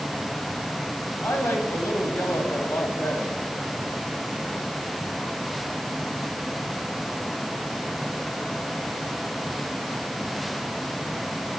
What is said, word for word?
I like the little yellow a lot better.